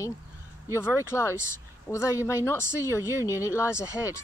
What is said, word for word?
You're very close. Although you may not see your union, it lies ahead.